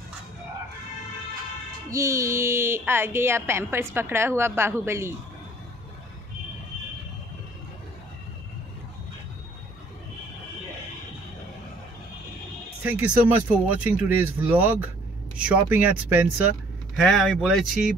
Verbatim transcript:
ये आ गया पैम्पर्स पकड़ा हुआ Baahubali. Thank you so much for watching today's vlog shopping at Spencer। হ্যাঁ আমি বলেছি